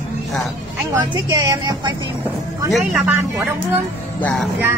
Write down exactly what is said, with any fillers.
À. Anh ngồi xích kia em em quay phim. Con đây là bạn của Đồng Hương. Dạ. Dạ.